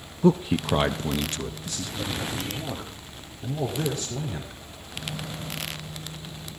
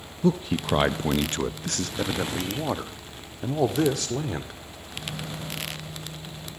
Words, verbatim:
Look, he cried, pointing to it. This is evidently water, and all this lamp.